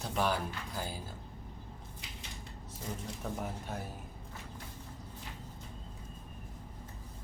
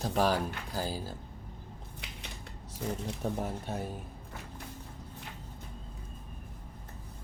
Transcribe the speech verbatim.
รัฐบาลไทยนะสูตรรัฐบาลไทย